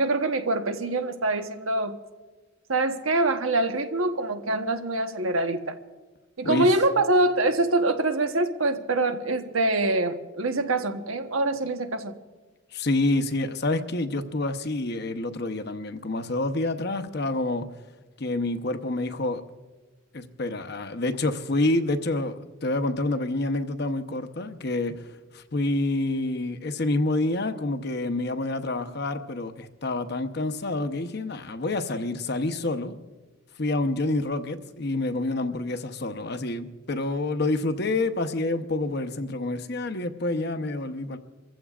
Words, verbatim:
Yo creo que mi cuerpecillo me está diciendo, ¿sabes qué? Bájale al ritmo, como que andas muy aceleradita. Y como Oye, ya me ha pasado eso esto otras veces, pues, perdón, este, le hice caso, ¿eh? Ahora sí le hice caso. sí, sí, ¿sabes qué? Yo estuve así el otro día también, como hace dos días atrás, estaba como que mi cuerpo me dijo, espera, ah, de hecho fui, de hecho te voy a contar una pequeña anécdota muy corta, que fui ese mismo día como que me iba a poner a trabajar, pero estaba tan cansado que dije, nada, voy a salir, salí solo. Fui a un Johnny Rockets y me comí una hamburguesa solo, así, pero lo disfruté, paseé un poco por el centro comercial y después ya me devolví para